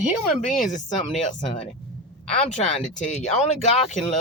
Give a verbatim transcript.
Human beings is something else, honey. I'm trying to tell you. Only God can love.